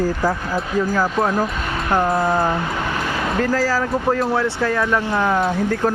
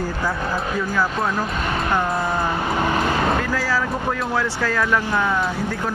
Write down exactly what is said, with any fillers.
At yun nga po, ano, uh, binayaran ko po yung walis, kaya lang uh, hindi ko